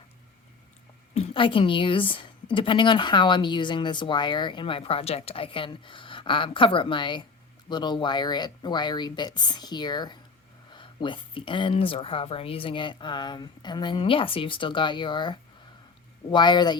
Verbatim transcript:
I can use, depending on how I'm using this wire in my project, I can um, cover up my little wire it, wiry bits here with the ends or however I'm using it. Um, and then, yeah, so you've still got your wire that